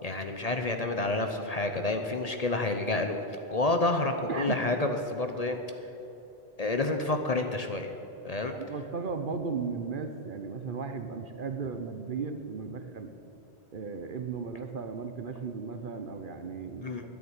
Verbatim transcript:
يعني مش عارف يعتمد على نفسه في حاجة، دايما في مشكلة هيلجأ له. واه ظهرك وكل حاجة، بس برضه ايه، آه، لازم تفكر انت شوية، فاهم؟ انا بستغرب برضه من الناس، يعني مثلا واحد بقى مش قادر ماديا انه يدخل آه، ابنه مدرسه مالتي ناشونال مثلا، او يعني مم.